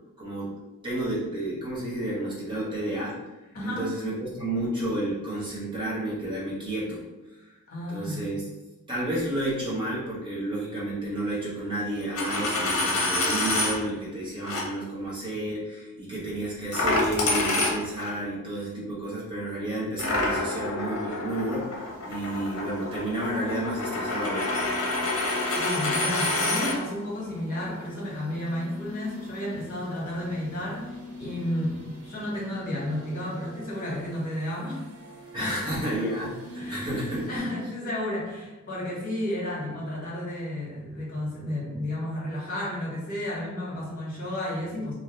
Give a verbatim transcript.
como tengo, de, de- ¿cómo se dice? Diagnosticado T D A, Ajá. entonces me cuesta mucho el concentrarme, quedarme quieto. Ah, Entonces, tal vez lo he hecho mal, porque lógicamente no lo he hecho con nadie a la vez en el que te veían y que te decían más o menos cómo hacer y qué tenías que hacer y qué pensar y todo ese tipo de cosas, pero en realidad empezaba desde cero muy, muy, muy duro y bueno, terminaba en realidad más estresado a veces. sí, mira, a mí me pasó un poco similar, por eso me cambié a mindfulness. Yo había empezado a tratar de meditar y mm, yo no tengo diagnosticado, pero estoy segura que tengo T D A. Ya. Estoy segura, porque sí, era tipo tratar de, de, conce- de, digamos, de relajarme, lo que sea. A mí me pasó con yoga y es imposible.